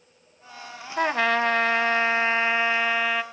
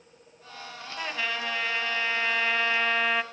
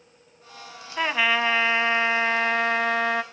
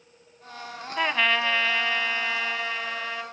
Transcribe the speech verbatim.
(no speech)